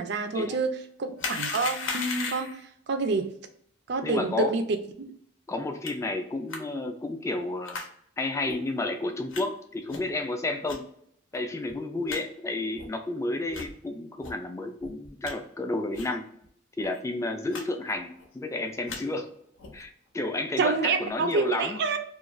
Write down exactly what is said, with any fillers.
ra thôi chứ cũng chẳng có có có cái gì có tìm tự đi tìm. Có một phim này cũng cũng kiểu hay hay nhưng mà lại của Trung Quốc thì không biết em có xem không? Tại phim này vui vui ấy, tại vì nó cũng mới đây, cũng không hẳn là mới, cũng chắc là cỡ đầu đến năm, thì là phim Giữ Thượng Hành, không biết là em xem chưa? Kiểu anh thấy bản cắt của nó nhiều lắm.